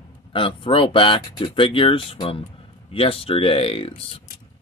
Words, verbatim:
A throwback to figures from yesterdays.